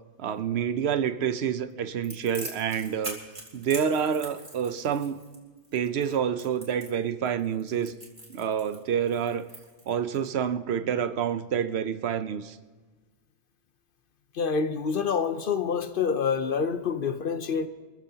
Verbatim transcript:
uh, media literacy is essential, and uh, there are uh, uh, some pages also that verify news is uh, there are also some Twitter accounts that verify news. Yeah, and user also must uh, learn to differentiate